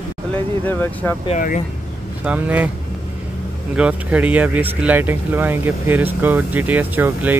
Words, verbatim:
चले जी इधर वर्कशॉप पे आ गए। सामने गोस्ट खड़ी है, अभी इसकी लाइटिंग खुलवाएंगे, फिर इसको जी टी एस चौक ले